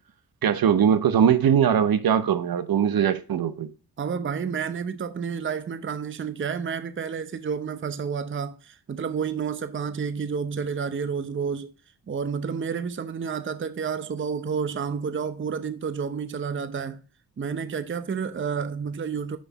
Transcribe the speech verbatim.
कैसे होगी? मेरे को समझ भी नहीं आ रहा भाई, क्या करूं यार, तुम ही सजेशन दो कोई। अबे भाई मैंने भी तो अपनी लाइफ में ट्रांजिशन किया है। मैं भी पहले ऐसी जॉब में फंसा हुआ था, मतलब वही नौ से पाँच एक ही जॉब चली जा रही है रोज रोज। और मतलब मेरे भी समझ नहीं आता था कि यार सुबह उठो और शाम को जाओ, पूरा दिन तो जॉब में ही चला जाता है। मैंने क्या किया फिर, अ, मतलब यूट्यूब